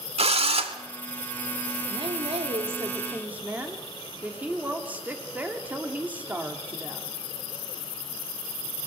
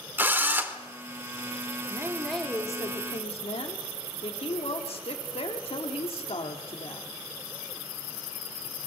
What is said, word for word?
Nay, nay, said the king's men, if he won't stick there till he's starved to death.